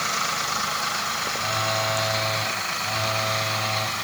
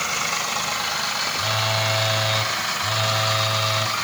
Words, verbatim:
(no speech)